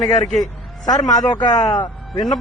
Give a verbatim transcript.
గారికి సార్ మాది ఒక విన్న